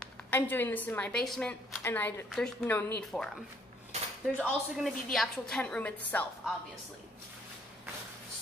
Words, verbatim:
I'm doing this in my basement, and I, there's no need for them. There's also going to be the actual tent room itself, obviously.